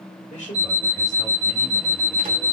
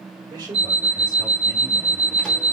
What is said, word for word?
Bishop Butler has helped many men